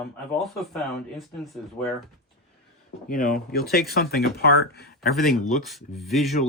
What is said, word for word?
Um, I've also found instances where, you know, you'll take something apart, everything looks visually